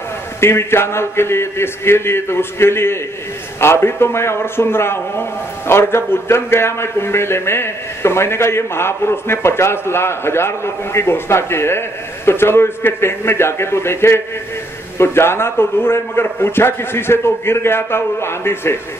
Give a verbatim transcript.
TV channel के लिए, तो इसके लिए, तो उसके लिए। अभी तो मैं और सुन रहा हूँ, और जब उज्जैन गया मैं कुंभ मेले में, तो मैंने कहा ये महापुरुष ने पचास लाख हजार लोगों की घोषणा की है, तो चलो इसके टेंट में जाके तो देखे। तो जाना तो दूर है, मगर पूछा किसी से तो गिर गया था वो आंधी से।